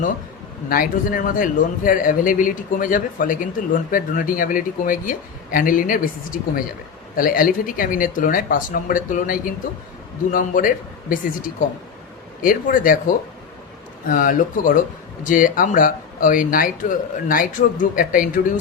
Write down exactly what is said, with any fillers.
নাইট্রোজেনের মাথায় lone pair availability কমে যাবে, ফলে কিন্তু লোন পেয়ার ডোনেটিং অ্যাবিলিটি কমে গিয়ে অ্যানিলিনের বেসিসিটি কমে যাবে। তাহলে অ্যালিফ্যাটিক অ্যামিনের তুলনায় পাঁচ নম্বরের তুলনায় কিন্তু দু নম্বরের বেসিসিটি কম। এরপরে দেখো লক্ষ্য করো যে আমরা ওই নাইট্রো নাইট্রো গ্রুপ একটা ইন্ট্রোডিউস